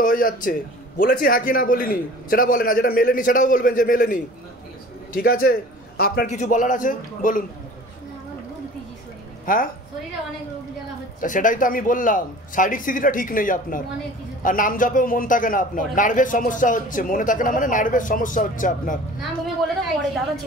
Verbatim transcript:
হয়ে যাচ্ছে বলেছি হ্যাঁ কি না বলিনি সেটা বলেন না, যেটা মেলেনি সেটাও বলবেন যে মেলেনি। ঠিক আছে, আপনার কিছু বলার আছে বলুন। হ্যাঁ সেটাই তো আমি বললাম, শারীরিক স্থিতিটা ঠিক নেই আপনার, আর নাম জপেও মন থাকে না আপনার, নার্ভের সমস্যা হচ্ছে, মনে থাকে না মানে নার্ভের সমস্যা হচ্ছে আপনার।